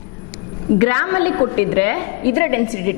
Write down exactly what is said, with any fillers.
gram ಅಲ್ಲಿ ಕೊಟ್ಟಿದ್ರೆ ಇದರ ಡೆನ್ಸಿಟಿ